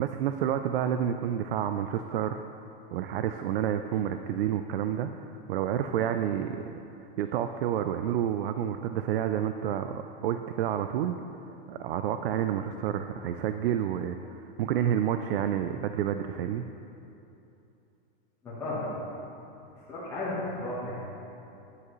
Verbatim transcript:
بس في نفس الوقت بقى لازم يكون دفاع مانشستر والحارس ونانا يكونوا مركزين والكلام ده، ولو عرفوا يعني يقطعوا الكور ويعملوا هجمه مرتده سريعه زي ما انت قلت كده على طول، اتوقع يعني ان مانشستر هيسجل وممكن ينهي الماتش يعني بدري بدري، فاهمني؟ انا فاهم بس انا مش عارف بصراحه يعني